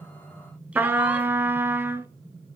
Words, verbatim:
(no speech)